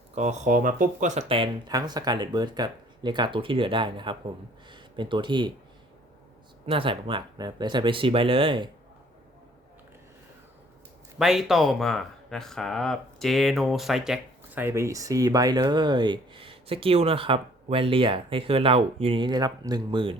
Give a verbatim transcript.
ก็คอมาปุ๊บก็สแตนทั้ง Scarlet Burst กับเรกาตัวที่เหลือได้นะครับผมเป็นตัวที่น่าใส่มากๆนะครับเลยใส่ไปสี่ใบเลยใบต่อมานะครับเจโนไซแจ็คใส่ไปสี่ใบเลยสกิลนะครับแวนเลียให้เธอเราอยู่นี้ได้รับ หนึ่งหมื่น